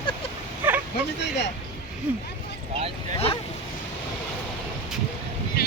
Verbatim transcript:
मम्मीच आहे का?